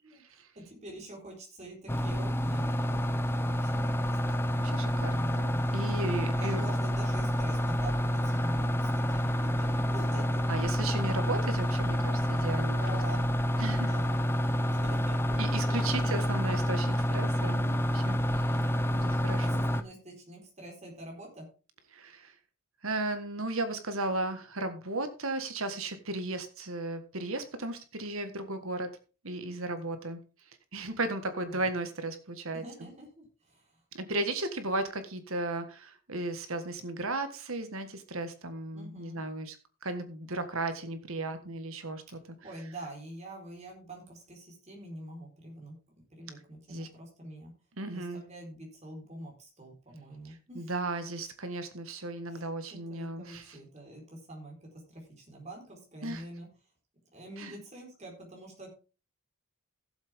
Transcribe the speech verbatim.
А теперь еще хочется и такие И, и э, можно даже и стресс накапливать с такими а моментами. если еще не работать, вообще, мне кажется, идеально просто. Да, да. И исключить основной источник стресса, и вообще будет У вас хорошо. основной источник стресса- это работа? Э, ну, я бы сказала, работа. Сейчас еще переезд, э, переезд, потому что переезжаю в другой город и из-за работы. И поэтому такой двойной стресс получается. А периодически бывают какие-то, э, связанные с миграцией, знаете, стресс там, не Мгм. знаю, знаешь, какая-нибудь бюрократия неприятная или еще что-то. Ой, да, и я в я к банковской системе не могу привну привыкнуть. Она Здесь просто меня Мгм. заставляет биться лбом об стол, по-моему. Да, здесь, конечно, все иногда очень, Это э это вообще, это это самое катастрофичное. Банковская, наверно, э, медицинская, потому что